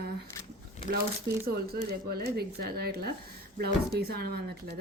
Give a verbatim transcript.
Blouse piece also ഇതേപോലെ zigzag ആയിട്ടുള്ള blouse പീസാണ് വന്നിട്ടുള്ളത്.